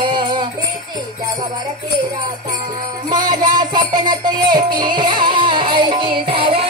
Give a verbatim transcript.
माझ्या स्वप्नात येती आई सावळी